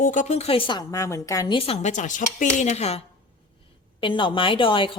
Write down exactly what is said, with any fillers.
ปูก็เพิ่งเคยสั่งมาเหมือนกันนี่สั่งมาจากช้อปปี้นะคะเป็นหน่อไม้ดอยของ